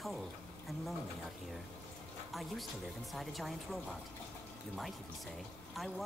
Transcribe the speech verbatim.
Cold and lonely out here. I used to live inside a giant robot. You might even say I was.